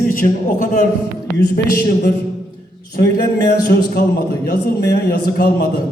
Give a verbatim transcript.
için o kadar yüz beş yıldır söylenmeyen söz kalmadı, yazılmayan yazı kalmadı.